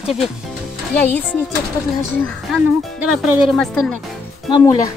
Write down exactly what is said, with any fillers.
Тебе яиц не тех подложил. А ну, давай проверим остальные. Мамуля.